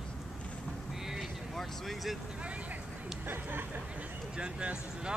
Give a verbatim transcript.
Mark swings it. Jen passes it up.